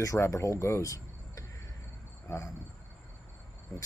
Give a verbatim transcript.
this rabbit hole goes. Um,